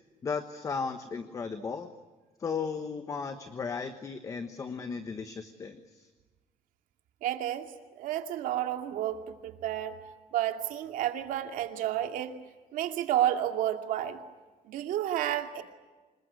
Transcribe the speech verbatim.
That sounds incredible. So much variety and so many delicious things. It is. It's a lot of work to prepare, but seeing everyone enjoy it makes it all worthwhile. Do you have